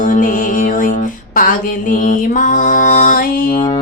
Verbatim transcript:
ওই পাগলি মায়ের